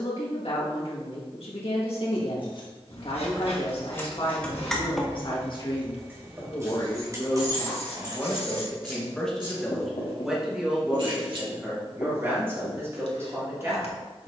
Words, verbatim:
Looking about wonderingly, she began to sing again, guided by this as quietly as we were in a silent stream. The warriors rode past, and one of those that came first to the village went to the old woman and said to her, "Your grandson has killed the spotted cat."